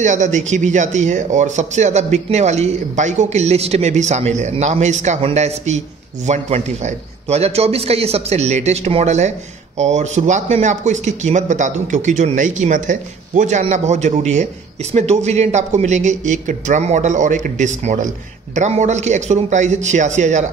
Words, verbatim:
ज़्यादा देखी भी जाती है और सबसे ज़्यादा बिकने वाली बाइकों की लिस्ट में भी शामिल है। नाम है इसका Honda S P one twenty five. दो हज़ार चौबीस का ये सबसे लेटेस्ट मॉडल है और शुरुआत में मैं आपको इसकी कीमत बता दूं क्योंकि जो नई कीमत है वो जानना बहुत ज़रूरी है। इसमें दो वेरिएंट आपको मिलेंगे, एक ड्रम मॉडल और एक डिस्क मॉडल। ड्रम मॉडल की एक्स शोरूम प्राइस है छियासी हज़ार